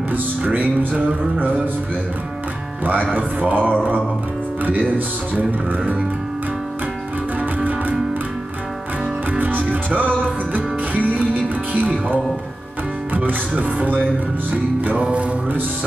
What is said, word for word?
The screams of her husband like a far-off distant ring. She took the key to keyhole, pushed the flimsy door aside.